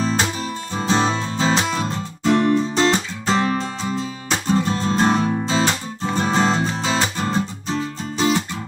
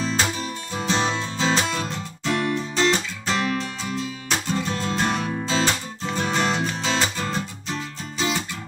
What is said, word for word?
(no speech)